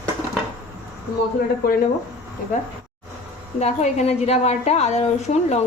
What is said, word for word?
মশলাটা করে নেব এবার। দেখো এখানে জিরা বাটা, আদা রসুন, লঙ্কা